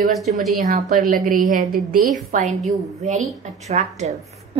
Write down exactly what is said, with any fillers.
Viewers जो मुझे यहाँ पर लग रही है, they find you very attractive.